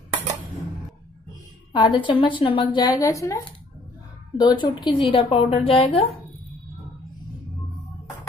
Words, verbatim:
आधा चम्मच नमक जाएगा इसमें, दो चुटकी जीरा पाउडर जाएगा,